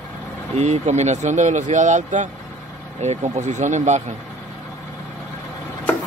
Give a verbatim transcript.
y combinación de velocidad alta, eh, con posición en baja.